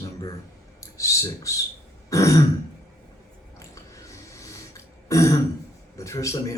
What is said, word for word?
number six. But first let me